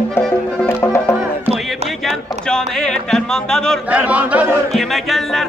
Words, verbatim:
Toyup yiyken canı dermandadır. Dermandadır. Yemek eller